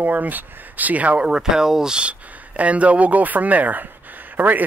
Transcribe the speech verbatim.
storms, see how it repels, and uh, we'll go from there. All right.